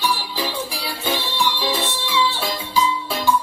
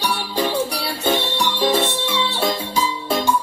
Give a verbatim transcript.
(no speech)